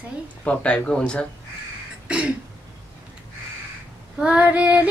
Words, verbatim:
Pop टाइपको हुन्छ।